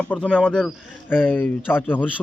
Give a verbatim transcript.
প্রথমে আমাদের হরিশ